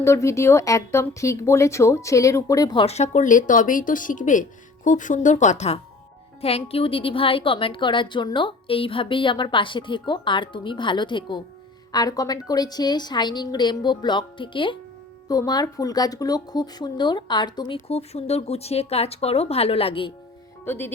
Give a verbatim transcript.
সুন্দর ভিডিও, একদম ঠিক বলেছো। ছেলের উপরে ভরসা করলে তবেই তো শিখবে। খুব সুন্দর কথা। থ্যাংক ইউ দিদি ভাই কমেন্ট করার জন্য। এইভাবেই আমার পাশে থেকো আর তুমি ভালো থেকো। আর কমেন্ট করেছে শাইনিং রেইনবো ব্লগ থেকে, তোমার ফুল গাছগুলো খুব সুন্দর আর তুমি খুব সুন্দর গুছিয়ে কাজ করো, ভালো লাগে। তো দিদি